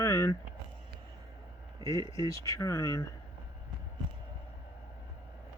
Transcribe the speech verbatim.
trying. It is trying.